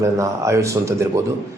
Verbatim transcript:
ಆಯೋಜಿಸುವಂಥದ್ದು ಇರ್ಬೋದು.